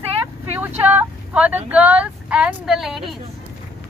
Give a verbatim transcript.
safe future for the girls and the ladies.